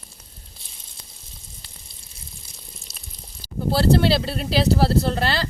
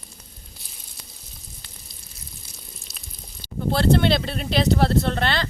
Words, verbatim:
இப்போ பொரிச்ச மீன் எப்படி இருக்குன்னு டேஸ்ட் பார்த்துட்டு சொல்கிறேன்.